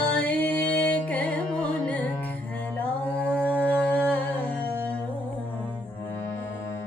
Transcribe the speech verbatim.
কেমন খেলা